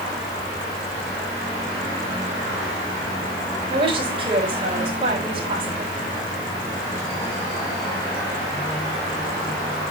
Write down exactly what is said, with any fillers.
I wish this Q A style was quiet as possible.